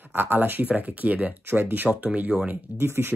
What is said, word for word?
alla cifra che chiede, cioè diciotto milioni, difficilmente